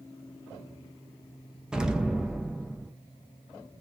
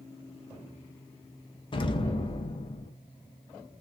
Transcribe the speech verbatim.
(no speech)